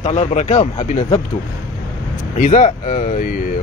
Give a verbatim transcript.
على البركه حابين نثبتوا اذا